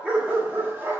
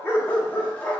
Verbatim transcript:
(no speech)